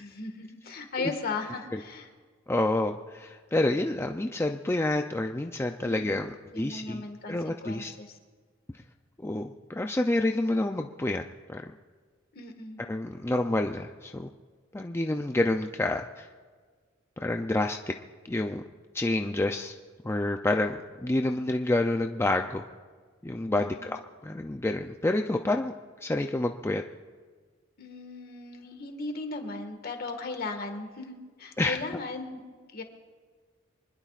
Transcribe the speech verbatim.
Ayos, ah. Oo, pero yun lang minsan puyat or minsan talagang Hindi mo busy, naman pero at least consequences. oo, pero sanay rin naman ako magpuyat parang Mm. parang normal na. So, parang di naman gano'n ka parang drastic yung changes or parang di naman rin gaano nagbago yung body clock, parang gano'n. Pero ikaw parang sanay ka magpuyat? Hmm, hindi rin naman, pero kailangan. Kailangan,